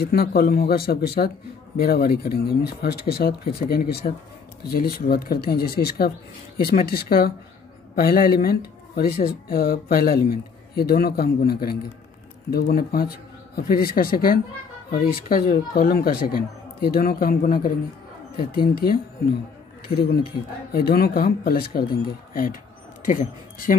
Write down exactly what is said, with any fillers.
जितना कॉलम होगा सबके साथ बेराबारी करेंगे, मीन्स फर्स्ट के साथ फिर सेकेंड के साथ। तो चलिए शुरुआत करते हैं। जैसे इसका इस मैट्रिक्स का पहला एलिमेंट और इस पहला एलिमेंट ये दोनों का हम गुना करेंगे, दो गुने पाँच, और फिर इसका सेकेंड और इसका जो कॉलम का सेकेंड ये दोनों का हम गुना करेंगे, तो तीन तीन नौ, थ्री गुने थ्री, और ये दोनों का हम प्लस कर देंगे ऐड। ठीक है, सेम